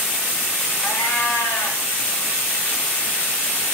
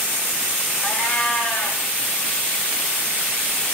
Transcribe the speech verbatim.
(no speech)